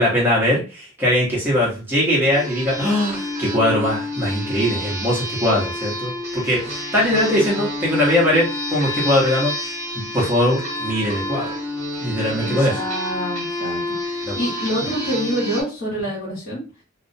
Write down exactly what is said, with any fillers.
la pena ver que alguien que sepa llegue y vea y diga ¡oh, qué cuadro más, más increíble, hermoso este cuadro!, ¿cierto? Porque están literalmente diciendo, tengo una bella pared, pongo este cuadro pegando, por favor, miren el cuadro. Literalmente por eso. Y lo otro que digo yo sobre la decoración